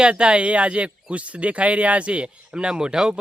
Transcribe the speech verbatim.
હતા એ આજે ખુશ દેખાઈ રહ્યા છે. એમના મોઢા ઉપર